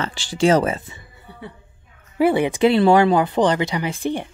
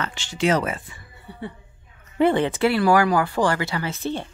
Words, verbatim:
much to deal with. Really, it's getting more and more full every time I see it.